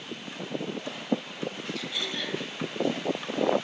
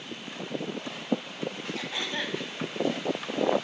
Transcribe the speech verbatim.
(no speech)